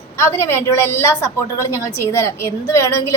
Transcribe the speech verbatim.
അതിന് വേണ്ടിയുള്ള എല്ലാ സപ്പോർട്ടുകളും ഞങ്ങൾ ചെയ്തു തരാം. എന്ത് വേണമെങ്കിലും